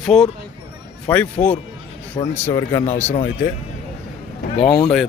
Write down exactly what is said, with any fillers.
Four five four fronts ఎవరికన్నా అవసరం అయితే బాగుండదు.